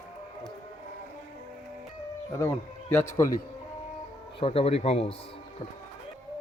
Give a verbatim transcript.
দেখুন পেঁয়াজকলি সরকারবাড়ি farm house.